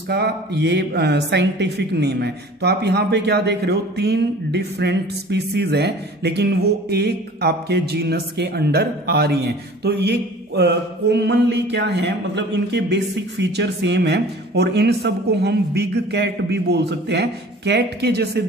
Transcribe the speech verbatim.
का ये scientific name है। तो आप यहाँ पे क्या देख रहे हो, तीन डिफरेंट स्पीसीज हैं लेकिन वो एक आपके जीनस के अंडर आ रही हैं। तो ये कॉमनली uh, क्या है, मतलब इनके बेसिक फीचर सेम है और इन सब को हम बिग कैट भी बोल सकते हैं। कैट के जैसे